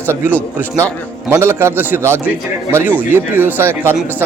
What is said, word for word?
సభ్యులు కృష్ణ, మండల కార్యదర్శి రాజు మరియు ఏపీ వ్యవసాయ కార్మిక